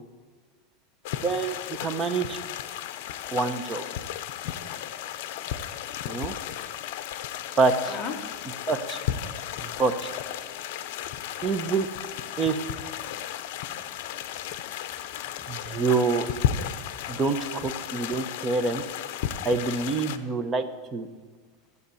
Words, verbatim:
then you can manage one job. You know? But, yeah. but, but, even if you don't cook, you don't parent, I believe you like to